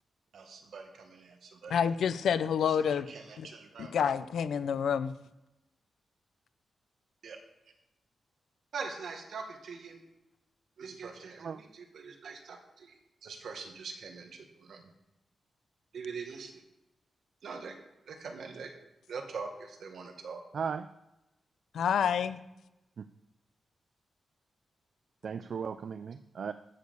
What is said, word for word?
Now somebody coming in. Somebody I just said hello to the guy came in the room. Yeah. But it's nice talking to you. This person to meet you, but it's nice talking to you. This person just came into the room. Maybe they listen. No, they they come in. They they'll talk if they want to talk. Hi. Hi. Thanks for welcoming me. Uh,